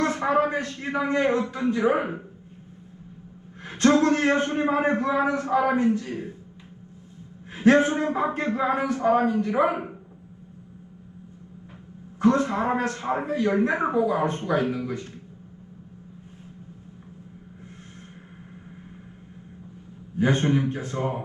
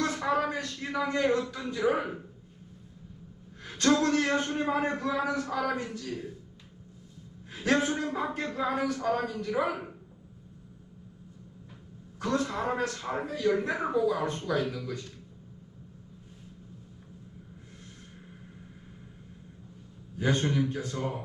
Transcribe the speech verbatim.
그 사람의 신앙이 어떤지를, 저분이 예수님 안에 거하는 사람인지 예수님 밖에 거하는 사람인지를 그 사람의 삶의 열매를 보고 알 수가 있는 것입니다. 예수님께서